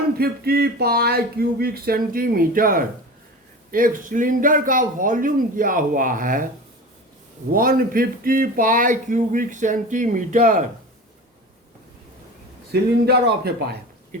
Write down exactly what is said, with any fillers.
one fifty पाई cubic centimetre एक cylinder का volume दिया हुआ है one fifty pi cubic centimetre cylinder of A pipe